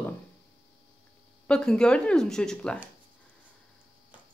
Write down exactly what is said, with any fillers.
Bakın gördünüz mü çocuklar?